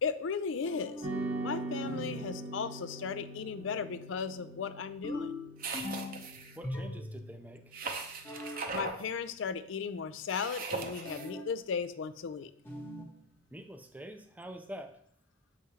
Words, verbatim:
It really is. My family has also started eating better because of what I'm doing. What changes did they make? My parents started eating more salad, and we have meatless days once a week. Meatless days? How is that?